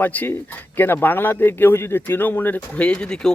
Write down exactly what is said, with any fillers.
পাচ্ছি কেন বাংলাতে কেউ যদি তৃণমূলের হয়ে যদি কেউ